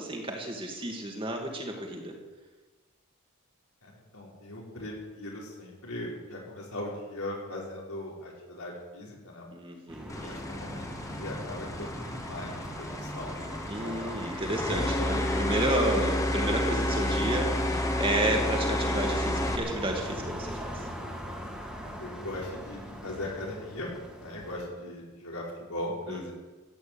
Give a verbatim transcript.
Você encaixa exercícios na rotina corrida? É, então, eu prefiro sempre já começar o dia fazendo atividade física, né, Uhum. e acaba que eu fico mais disposição. Hum, interessante. Então, primeira primeira coisa do seu dia é praticar atividade física. Que atividade física você faz? Eu gosto de de fazer academia, né, gosto de de jogar futebol, por Hum. exemplo.